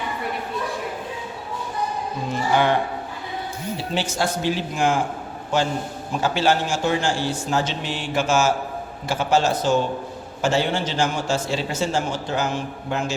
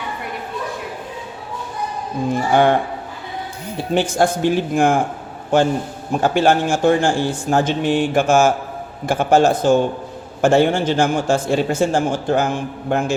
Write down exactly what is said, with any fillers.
for the future. Mm, uh, it makes us believe nga when mag-apil ani nga tour na is na jud mi gaka gakapala, so padayonan jud namo tas i-represent namo utro ang barangay